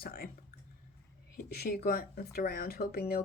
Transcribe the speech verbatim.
time. She glanced around, hoping no